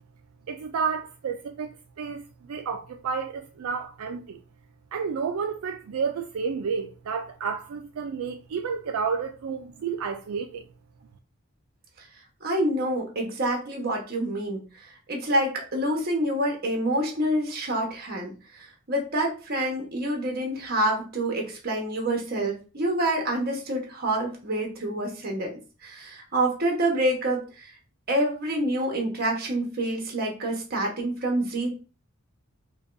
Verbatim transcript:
It's that specific space they occupied is now empty, and no one fits there the same way. That absence can make even crowded room feel isolating. I know exactly what you mean. It's like losing your emotional shorthand. With that friend, you didn't have to explain yourself. You were understood halfway through a sentence. After the breakup, every new interaction feels like a starting from zero.